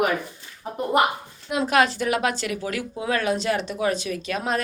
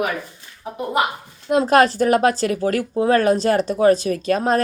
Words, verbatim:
അപ്പോൾ വാ നമുക്ക് ആവശ്യത്തിനുള്ള പച്ചരിപ്പൊടി ഉപ്പും വെള്ളവും ചേർത്ത് കുഴച്ച് വെക്കാം.